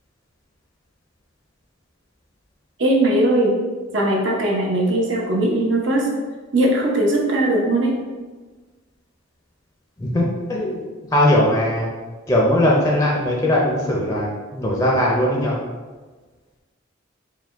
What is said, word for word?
Ê mày ơi, dạo này tao cày lại mấy video của Beat Universe, nghiện không thể dứt ra được luôn ấy. Tao hiểu mà, kiểu mỗi lần xem lại mấy cái đoạn ứng xử là nổi da gà luôn đấy nhở.